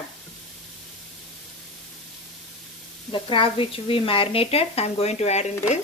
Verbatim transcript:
The crab which we marinated, I am going to add in this.